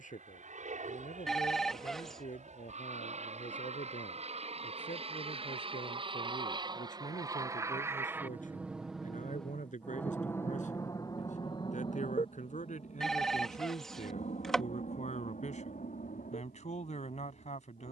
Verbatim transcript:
Worshipper. I never heard what he did or harm he has ever done, except what it has done for me, which many think a great misfortune, and I one of the greatest oppressions, that there are converted Anglican Jews there who require a bishop. I am told there are not half a dozen.